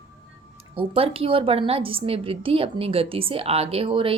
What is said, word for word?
ऊपर की ओर बढ़ना जिसमें वृद्धि अपनी गति से आगे हो रही